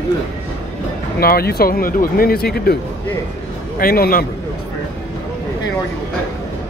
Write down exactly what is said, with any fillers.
Good. No, you told him to do as many as he could do. Yeah. Ain't no number. Can't argue with that.